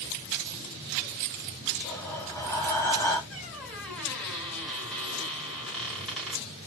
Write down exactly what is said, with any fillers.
(no speech)